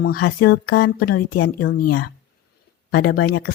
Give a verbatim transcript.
menghasilkan penelitian ilmiah. Pada banyak